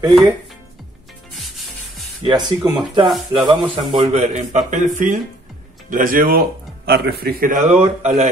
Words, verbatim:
pegue. Y así como está, la vamos a envolver en papel film. La llevo al refrigerador, a la